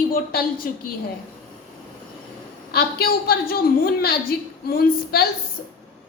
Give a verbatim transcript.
वो टल चुकी है। आपके ऊपर जो मून मैजिक, मून स्पेल्स